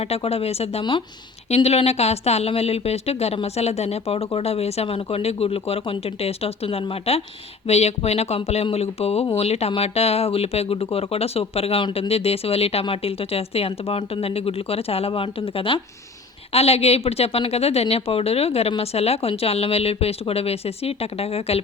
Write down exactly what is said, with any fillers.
టమాటా కూడా వేసేద్దాము. ఇందులోనే కాస్త అల్లం వెల్లుల్లి పేస్ట్, గరం మసాలా, ధనియా పౌడర్ కూడా వేసామనుకోండి గుడ్ల కూర కొంచెం టేస్ట్ వస్తుందన్నమాట. వేయకపోయినా కొంపలేం ములిగిపోవు. ఓన్లీ టమాటా ఉల్లిపాయ గుడ్డు కూర కూడా సూపర్గా ఉంటుంది. దేశవాళీ టమాటీలతో చేస్తే ఎంత బాగుంటుందండి. గుడ్ల కూర చాలా బాగుంటుంది కదా. అలాగే ఇప్పుడు చెప్పాను కదా, ధనియా పౌడరు, గరం మసాలా, కొంచెం అల్లం వెల్లుల్లి పేస్ట్ కూడా వేసేసి టకటగా కలిపి